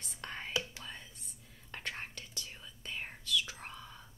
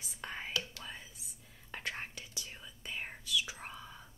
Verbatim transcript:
I was attracted to their straw